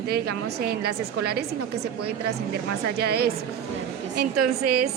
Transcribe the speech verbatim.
digamos en las escolares, sino que se puede trascender más allá de eso. Entonces